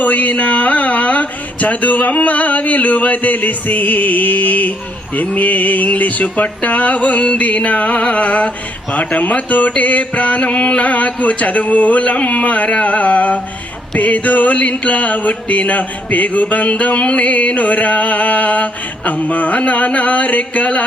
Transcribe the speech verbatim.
పోయినా చదువమ్మ విలువ తెలిసి ఎంఏ ఇంగ్లీషు పట్టా ఉందినా పాటమ్మతోటే ప్రాణం నాకు చదువులమ్మరా పేదోలింట్లా పుట్టిన పేగుబంధం నేనురా అమ్మా నాన్న రెక్కల